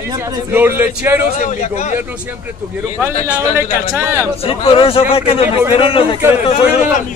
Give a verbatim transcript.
Los lecheros en mi gobierno siempre tuvieron... ¿Cuál es la doble calzada? Sí, por eso fue que nos metieron los decretos.